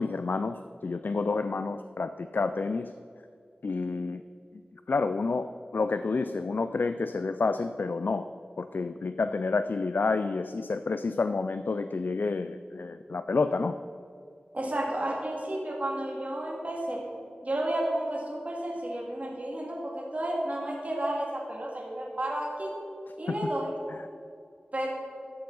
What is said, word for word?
mis hermanos, que yo tengo dos hermanos, practica tenis y claro, uno, lo que tú dices, uno cree que se ve fácil, pero no, porque implica tener agilidad y, y ser preciso al momento de que llegue eh, la pelota, ¿no? Exacto, al principio cuando yo empecé, yo lo veía como que súper sencillo el primer día, dije, no, porque esto es, nada más hay que darle esa pelota, yo me paro aquí y le doy, pero